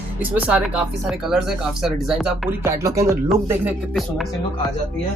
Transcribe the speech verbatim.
इसमें सारे काफी सारे कलर्स है, काफी सारे डिजाइन। आप पूरी कैटलॉग के अंदर लुक देख रहे हैं, कितनी सुंदर सी लुक आ जाती है।